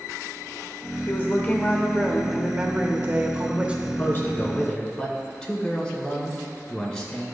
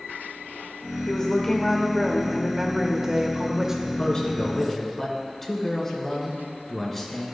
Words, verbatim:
He was looking round the room and remembering the day upon which... Supposed to go with it, but two girls alone, you understand?